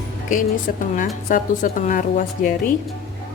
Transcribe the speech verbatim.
Oke, ini setengah, satu setengah ruas jari.